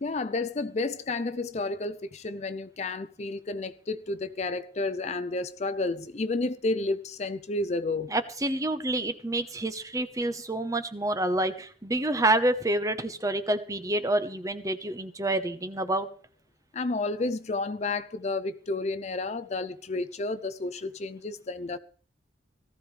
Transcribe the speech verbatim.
Yeah, that's the best kind of historical fiction when you can feel connected to the characters and their struggles, even if they lived centuries ago. Absolutely, it makes history feel so much more alive. Do you have a favorite historical period or event that you enjoy reading about? I'm always drawn back to the Victorian era, the literature, the social changes, the